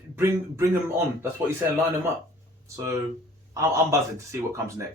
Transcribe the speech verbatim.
Bring bring them on. That's what he said. Line them up. So I'm buzzing to see what comes next.